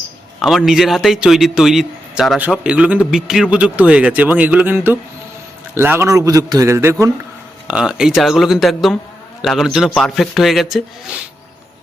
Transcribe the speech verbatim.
আমার নিজের হাতেই তৈরি তৈরি চারা সব, এগুলো কিন্তু বিক্রির উপযুক্ত হয়ে গেছে এবং এগুলো কিন্তু লাগানোর উপযুক্ত হয়ে গেছে। দেখুন এই চারাগুলো কিন্তু একদম লাগানোর জন্য পারফেক্ট হয়ে গেছে।